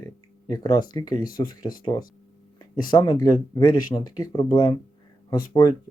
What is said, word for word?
якраз тільки Ісус Христос. І саме для вирішення таких проблем Господь